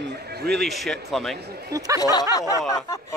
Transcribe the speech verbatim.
Really shit plumbing, or, or